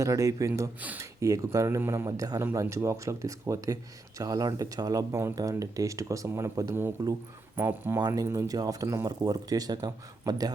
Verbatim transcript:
Ready అయిపోయిందో. ఈ egg కర్రీని మనం మధ్యాహ్నం లంచ్ బాక్స్లోకి తీసుకుపోతే చాలా అంటే చాలా బాగుంటుందండి. టేస్ట్ కోసం మన పొద్దుమూకులు మా మార్నింగ్ నుంచి ఆఫ్టర్నూన్ వరకు వర్క్ చేశాక మధ్యాహ్నం